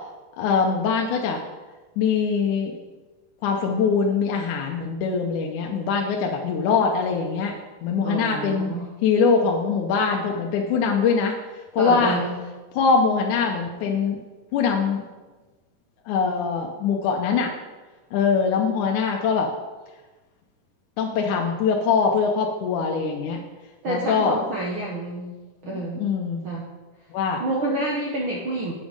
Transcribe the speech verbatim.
เอ่อหมู่บ้านก็จะมีความสมบูรณ์มีอาหารเหมือนเดิมอะไรอย่างเงี้ยหมู่บ้านก็จะแบบอยู่รอดอะไรอย่างเงี้ยเหมือนโมฮาน่าเป็นฮีโร่ของหมู่บ้านเหมือนเป็นผู้นำด้วยนะเพราะว่าพ่อโมฮาน่าเหมือนเป็นผู้นำเอ่อหมู่เกาะนั้นอ่ะเออแล้วโมฮาน่าก็แบบต้องไปทำเพื่อพ่อเพื่อครอบครัวอะไรอย่างเงี้ยแต่ฉันสงสัยอย่างเอออืมค่ะว่าโมฮาน่านี่เป็นเด็กผู้หญิง